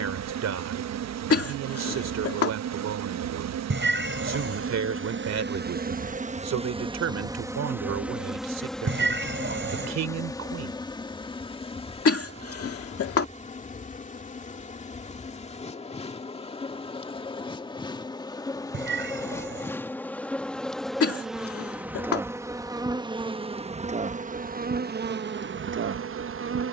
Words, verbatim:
parents died, and he and his sister were left alone in the world. Soon the affairs went badly with them, so they determined to wander away to seek refuge. The king and queen